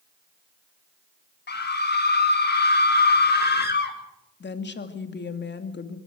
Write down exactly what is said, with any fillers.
Then shall he be a man good